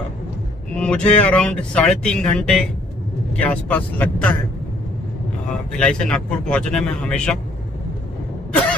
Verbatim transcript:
मुझे अराउंड साढ़े तीन घंटे के आसपास लगता है भिलाई से नागपुर पहुंचने में हमेशा।